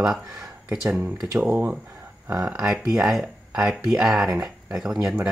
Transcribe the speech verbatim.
các bác cái trần cái chỗ uh, i pê i, i pê a này này, đấy các bác nhấn vào đây.